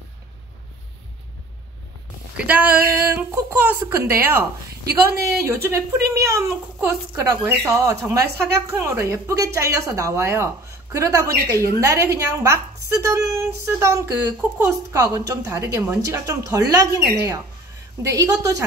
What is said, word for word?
그 다음 코코스크인데요. 이거는 요즘에 프리미엄 코코스크라고 해서 정말 사각형으로 예쁘게 잘려서 나와요. 그러다 보니까 옛날에 그냥 막 쓰던 쓰던 그 코코스크하고는 좀 다르게 먼지가 좀 덜 나기는 해요. 근데 이것도